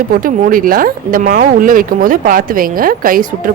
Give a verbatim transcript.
போட்டு மூடிடலாம். இந்த மாவு உள்ளே வைக்கும் போது பார்த்து வைங்க, கை சுற்று